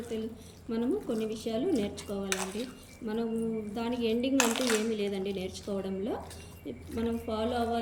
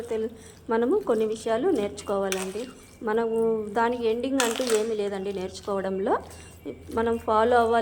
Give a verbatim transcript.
మనము కొన్ని విషయాలు నేర్చుకోవాలండి. మనము దానికి ఎండింగ్ అంటూ ఏమీ లేదండి నేర్చుకోవడంలో. మనం ఫాలో అవ్వాలి